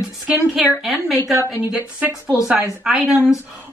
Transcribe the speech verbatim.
skincare and makeup, and you get six full-size items.